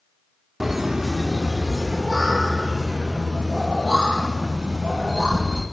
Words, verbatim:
(no speech)